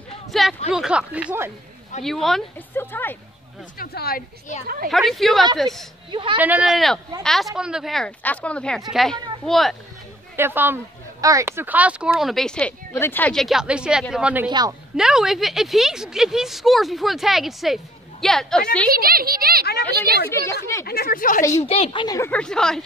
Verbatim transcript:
Zach, real talk. You won. You won? It's still tied. It's still tied. It's still yeah. tied. How do you feel you about this? To, you have no, no, no, no, no. Ask one of the parents. Ask one of the parents, okay? What? If, um, all right, so Kyle scored on a base hit, but they tag Jake out. They say that the run didn't count. No, if it, if he if he scores before the tag, it's safe. Yeah, oh, see? He did, he did. I never he did. Yes, he did. I never touched. So you did. I never touched.